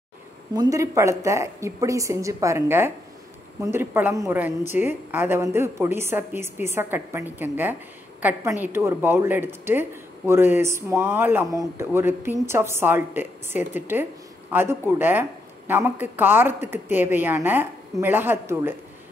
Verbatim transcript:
முந்திரி பழத்தை இப்படி செஞ்சு பாருங்கள். முந்திரி பழம் ஒரு அஞ்சு, அதை வந்து பொடிசாக பீஸ் பீஸாக கட் பண்ணிக்கோங்க. கட் பண்ணிவிட்டு ஒரு பவுலில் எடுத்துகிட்டு ஒரு ஸ்மால் அமௌண்ட்டு ஒரு பிஞ்ச் ஆஃப் சால்ட்டு சேர்த்துட்டு அது கூட நமக்கு காரத்துக்கு தேவையான மிளகாத்தூள்